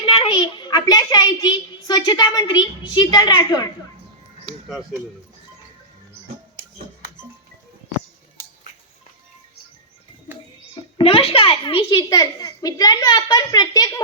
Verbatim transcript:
आहे आपल्या शाळेची स्वच्छता मंत्री शीतल राठोड. नमस्कार, मी शीतल. मित्रांनो, आपण प्रत्येक